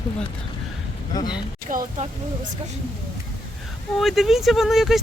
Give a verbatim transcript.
Ага. Отак ви розкажемо. Ой, дивіться, воно якесь